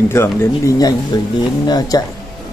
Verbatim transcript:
Bình thường đến đi nhanh rồi đến chạy